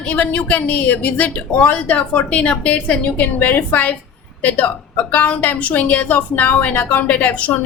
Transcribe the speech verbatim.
Even you can uh, visit all the fourteen updates and you can verify that the account I'm showing as of now and account that I've shown